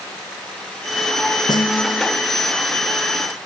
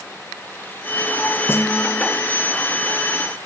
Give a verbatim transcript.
(no speech)